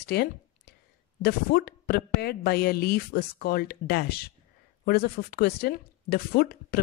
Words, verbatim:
Question. The food prepared by a leaf is called dash. What is the fifth question? The food prepared